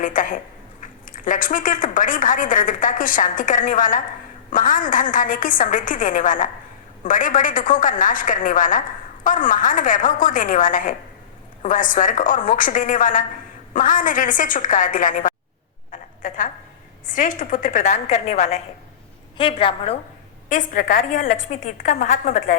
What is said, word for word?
लेता है। लक्ष्मी तीर्थ बड़ी भारी दरिद्रता की शांति करने वाला, महान धन धान्य की समृद्धि देने वाला, बड़े बड़े दुखों का नाश करने वाला और महान वैभव को देने वाला है। वह स्वर्ग और मोक्ष देने वाला, महान ऋण से छुटकारा दिलाने वाला तथा श्रेष्ठ पुत्र प्रदान करने वाला है। हे ब्राह्मणों, इस प्रकार यह लक्ष्मी तीर्थ का महात्मा बतलाया